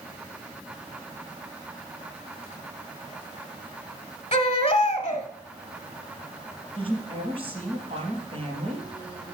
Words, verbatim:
Did you ever see our family?